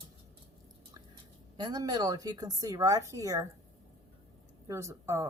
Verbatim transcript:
In the middle, if you can see right here, there's a